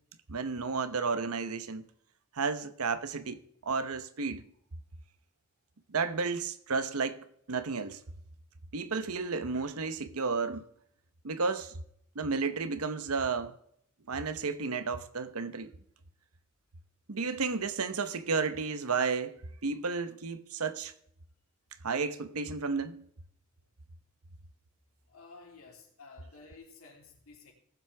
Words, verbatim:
when no other organization has capacity or speed. That builds trust like nothing else. People feel emotionally secure because the military becomes the final safety net of the country. Do you think this sense of security is why people keep such high expectation from them? Uh, yes, uh, there is sense the